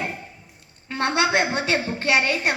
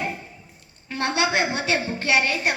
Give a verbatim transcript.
મા બાપે પોતે ભૂખ્યા રહેતા